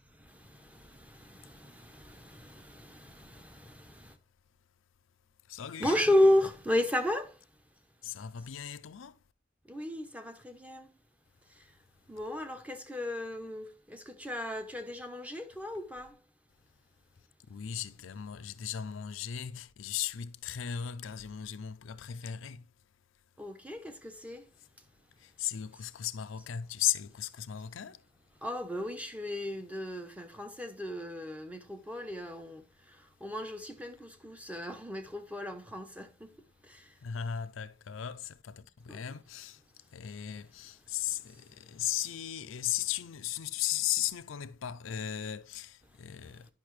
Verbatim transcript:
Salut! Bonjour! Oui, ça va? Ça va bien et toi? Oui, ça va très bien. Bon, alors qu'est-ce que... Est-ce que tu as, tu as déjà mangé, toi, ou pas? Oui, j'ai tellement- j'ai déjà mangé et je suis très heureux car j'ai mangé mon plat préféré. Ok, qu'est-ce que c'est? C'est le couscous marocain. Tu sais le couscous marocain? Oh, bah oui, je suis de, enfin, française de métropole et euh, on, on mange aussi plein de couscous euh, en métropole, en France. Ah, d'accord, c'est pas de problème. Et c'est- si, si, tu, ne- si, si- si tu ne connais pas euh, euh,